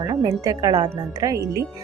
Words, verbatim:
ಮೆಂತ್ಯ ಕಾಳು ಆದ ನಂತರ ಇಲ್ಲಿ